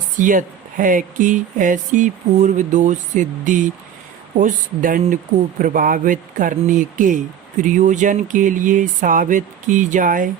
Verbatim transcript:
खासियत है कि ऐसी पूर्व दोष सिद्धि उस दंड को प्रभावित करने के प्रयोजन के लिए साबित की जाए